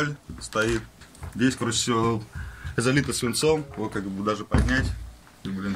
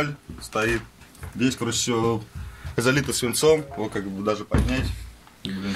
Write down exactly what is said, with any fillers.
стоит. Здесь, короче, все залито свинцом. Вот как бы даже поднять. Блин.